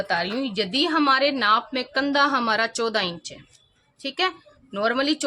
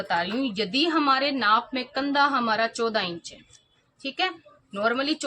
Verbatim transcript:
बता रही हूँ। यदि हमारे नाप में कंधा हमारा चौदह इंच है, ठीक है, नॉर्मली